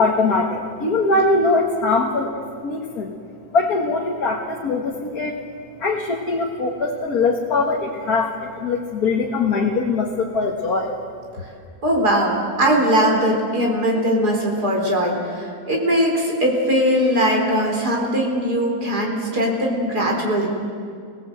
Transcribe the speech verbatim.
automatic. Even when you know it's harmful, it sneaks in. But the more you practice noticing it and shifting your focus, the less power it has. It like building a mental muscle for joy. Oh wow, I love that a mental muscle for joy. It makes it feel like uh, something you can strengthen gradually.